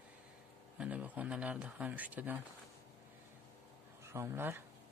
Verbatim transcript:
Mana bu xonalarda ham uchtadan romlar